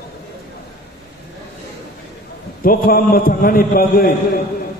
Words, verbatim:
Tokam matangani pagai